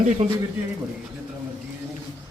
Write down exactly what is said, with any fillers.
ਠੰਡੀ ਠੰਡੀ ਵੀਰ ਜੀ ਵੀ ਬੜੀ ਜਿਸ ਤਰ੍ਹਾਂ ਮਰਜ਼ੀ